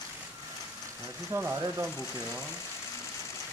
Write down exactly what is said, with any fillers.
자, 시선 아래도 한번 볼게요.